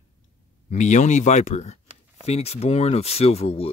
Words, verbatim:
Meoni Viper, Phoenix born of Silverwood.